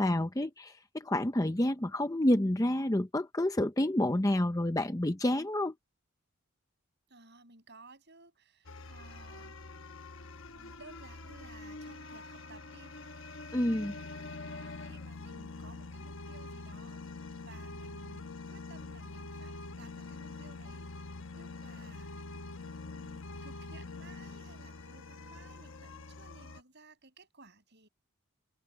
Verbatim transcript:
vào cái cái khoảng thời gian mà không nhìn ra được bất cứ sự tiến bộ nào rồi bạn bị chán hông? À, mình có chứ. Ờ, đơn giản như là trong việc học tập đi, Ừm. khi mà mình có một cái mục tiêu gì đó và mình quyết tâm là mình phải đạt được cái mục tiêu đấy, nhưng mà thực hiện mãi hay là cố gắng mãi mình vẫn chưa nhìn được ra cái kết quả thì